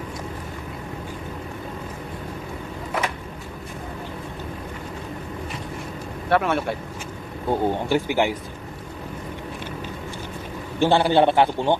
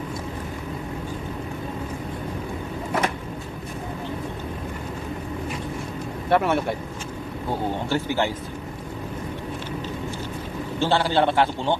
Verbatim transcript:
Sarap ng manok guys. Oo, ang crispy guys. Doon sana kami lalabas sa puno.